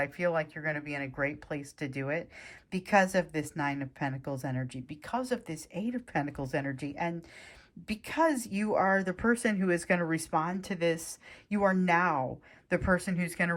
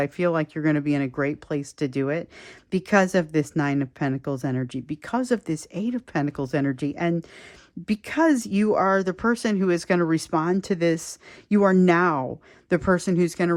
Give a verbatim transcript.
I feel like you're going to be in a great place to do it because of this Nine of Pentacles energy, because of this Eight of Pentacles energy, and because you are the person who is going to respond to this. You are now the person who's going to